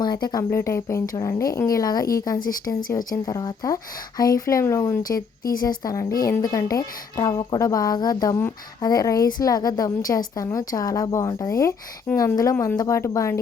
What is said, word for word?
అయితే కంప్లీట్ అయిపోయింది చూడండి. ఇంక ఇలాగా ఈ కన్సిస్టెన్సీ వచ్చిన తర్వాత హై ఫ్లేమ్లో ఉంచి తీసేస్తానండి. ఎందుకంటే రవ్వ కూడా బాగా దమ్ అదే రైస్ లాగా దమ్ చేస్తాను, చాలా బాగుంటుంది. ఇంక అందులో మందపాటి బాండి